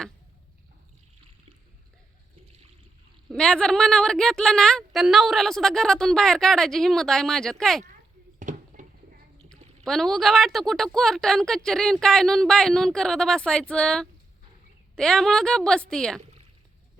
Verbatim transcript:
मी जर मनावर घेतलं ना त्या नवऱ्याला सुद्धा घरातून बाहेर काढायची हिंमत आहे माझ्यात काय. पण उगा वाटतं कुठं कोर्टन कचेरीन काय नून बाय नून करत बसायचं त्यामुळं गप बसती या.